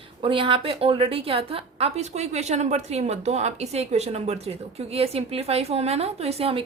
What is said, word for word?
और यहाँ पे ऑलरेडी क्या था, आप इसको इक्वेशन नंबर थ्री मत दो, आप इसे इक्वेशन नंबर थ्री दो, क्योंकि ये सिंप्लीफाई फॉर्म है ना, तो इसे हम